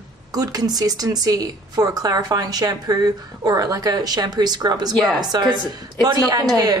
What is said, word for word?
good consistency for a clarifying shampoo or like a shampoo scrub as yeah, well. So body and gonna, hair